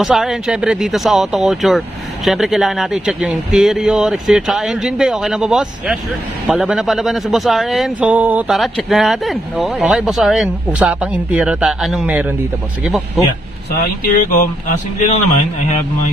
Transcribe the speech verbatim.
Sa R N, syempre dito sa Auto Culture, syempre kailangan natin i-check yung interior, exterior, tsaka engine bay. Okay lang ba, boss? Yeah, sure. Palaban na palaban na sa Boss R N. So tara, check na natin. Okay, okay Boss R N, usapang interior ta. Anong meron dito, boss? Sige po, go. Yeah. Sa interior ko, uh, simple lang naman. I have my